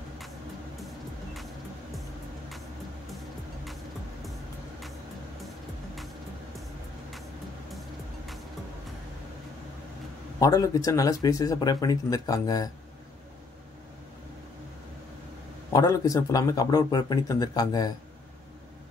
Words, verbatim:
Modeller kitchen நல்ல ஸ்பேசியஸாக provide பண்ணி தந்திருக்காங்க. மாடலர் கிச்சன் ஃபுல்லாமே கப்டோர் ப்ரொவைட் பண்ணி தந்திருக்காங்க.